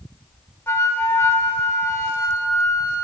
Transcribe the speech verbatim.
(no speech)